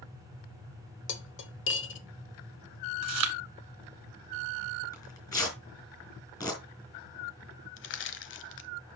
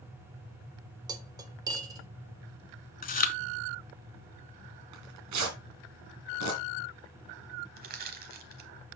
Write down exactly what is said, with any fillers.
(no speech)